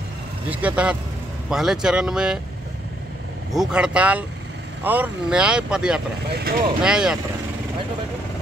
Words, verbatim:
जिसके तहत पहले चरण में भूख हड़ताल और न्याय पद यात्रा न्याय यात्रा